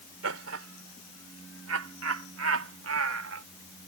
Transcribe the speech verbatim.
(no speech)